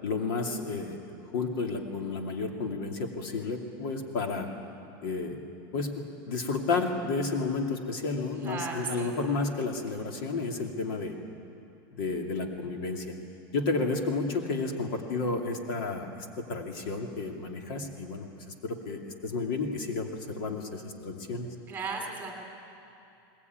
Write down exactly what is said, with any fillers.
lo más, eh, junto y la con la mayor convivencia posible, pues, para, eh, pues, disfrutar de ese momento especial, ¿no? Más Claro, a lo mejor sí. más que la celebración es el tema de de de la convivencia. Yo te agradezco mucho que hayas compartido esta esta tradición que manejas y, bueno, pues, espero que estés muy bien y que sigan preservándose esas tradiciones. Gracias.